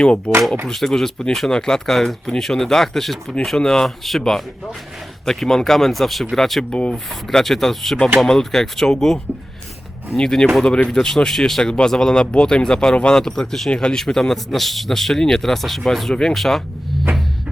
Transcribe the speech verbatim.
Bo oprócz tego, że jest podniesiona klatka, podniesiony dach, też jest podniesiona szyba. Taki mankament zawsze w gracie, bo w gracie ta szyba była malutka jak w czołgu. Nigdy nie było dobrej widoczności, jeszcze jak była zawalona błotem i zaparowana, to praktycznie jechaliśmy tam na, na, na szczelinie. Teraz ta szyba jest dużo większa.